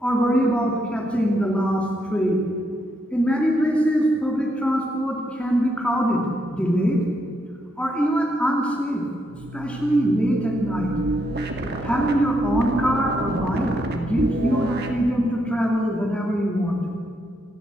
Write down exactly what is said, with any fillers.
or worry about catching the last train. In many places, public transport can be crowded, delayed, or even unsafe, especially late at night. Having your own car or bike gives you the freedom to travel whenever you want.